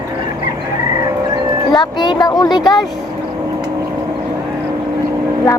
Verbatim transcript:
Tilapia na uli guys.